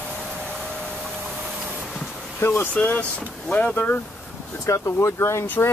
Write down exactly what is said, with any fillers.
Hill assist, leather. It's got the wood grain trim.